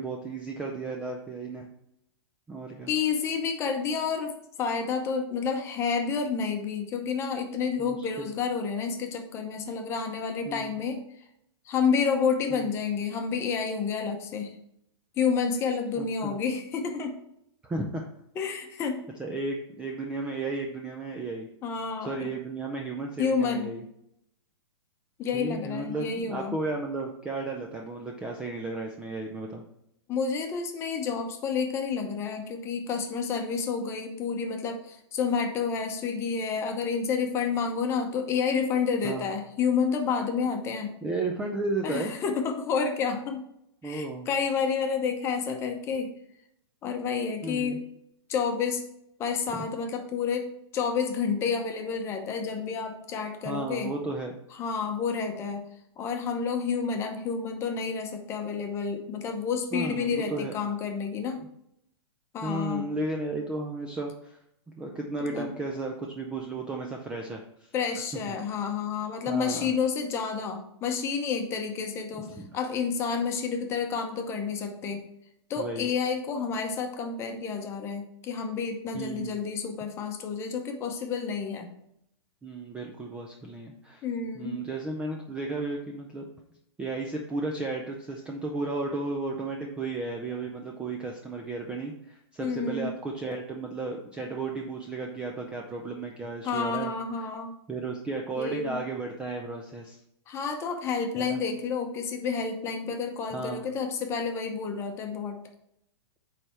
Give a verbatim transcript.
बहुत इजी कर दिया है लाइफ एआई ने। और क्या। इजी भी कर दिया और फायदा तो मतलब है भी और नहीं भी, क्योंकि ना इतने लोग मुश्किल। बेरोजगार हो रहे हैं ना इसके चक्कर में, ऐसा लग रहा है आने वाले टाइम हम्म, में हम भी रोबोट ही बन हम्म। जाएंगे, हम भी एआई होंगे अलग से, ह्यूमंस की अलग दुनिया अच्छा। होगी। अच्छा, एक एक दुनिया में एआई, एक दुनिया में एआई। हाँ, सॉरी, एक दुनिया में ह्यूमंस, एक दुनिया में ह्यूमन, एआई। यही लग ठीक है, रहा है यही मतलब होगा। आपको क्या, मतलब क्या डर लगता है, मतलब क्या सही नहीं लग रहा है इसमें एआई में, बताओ। मुझे तो इसमें ये जॉब्स को लेकर ही लग रहा है, क्योंकि कस्टमर सर्विस हो गई पूरी, मतलब जोमेटो है, स्विगी है, अगर इनसे रिफंड मांगो ना तो एआई रिफंड दे देता हाँ, है, ह्यूमन तो बाद में आते हैं। ये रिफंड दे देता है। और क्या। ओ। कई बार मैंने देखा है ऐसा करके। और वही है कि हम्म। चौबीस बाय सात मतलब पूरे चौबीस घंटे अवेलेबल रहता है जब भी आप चैट हाँ, करोगे। वो तो है। हाँ वो रहता है। और हम लोग ह्यूमन, अब ह्यूमन तो नहीं रह सकते अवेलेबल, मतलब वो स्पीड भी हम्म, नहीं वो तो रहती है। काम करने की ना। हाँ। हम्म, लेकिन एआई तो हमेशा, मतलब कितना भी टाइम मतलब कैसा कुछ भी पूछ लो, वो तो हमेशा फ्रेश है। फ्रेश है, हाँ हाँ हाँ, मतलब हाँ। मशीनों से ज्यादा, मशीन ही एक तरीके से तो। अब इंसान मशीनों की तरह काम तो कर नहीं सकते, तो वही। एआई को हमारे साथ कंपेयर किया जा रहा है कि हम भी इतना जल्दी हम्म, जल्दी सुपर फास्ट हो जाए, जो कि पॉसिबल नहीं है। हम्म, बिल्कुल पॉसिबल नहीं है। हम्म। हम्म, जैसे मैंने तो देखा भी है कि मतलब एआई से पूरा चैट सिस्टम तो पूरा ऑटो ऑटोमेटिक हुई है अभी अभी, मतलब कोई कस्टमर केयर पे नहीं। सबसे पहले हम्म। आपको चैट, मतलब चैटबॉट ही पूछ लेगा कि आपका क्या प्रॉब्लम है, क्या इशू आ हाँ रहा है। हाँ हाँ। फिर उसके अकॉर्डिंग ये, आगे बढ़ता है प्रोसेस। हाँ तो आप है हेल्पलाइन ना। देख लो, किसी भी हेल्पलाइन पे अगर कॉल हाँ। करोगे तो सबसे पहले वही बोल रहा होता है, बॉट।